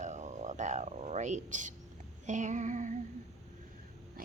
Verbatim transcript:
So about right there.